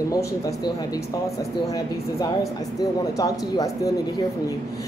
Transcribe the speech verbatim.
emotions, I still have these thoughts, I still have these desires, I still want to talk to you, I still need to hear from you.